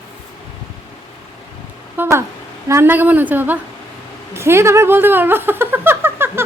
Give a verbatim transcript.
বাবা রান্না কেমন হচ্ছে বাবা? খেয়ে তারপর বলতে পারবো।